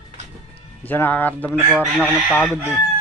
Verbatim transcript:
Diyan nakakaramdam na po rin ako ng pagod eh.